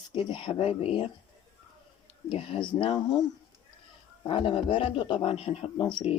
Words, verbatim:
كده يا حبايبي ايه جهزناهم، وعلى ما بردوا طبعا هنحطهم في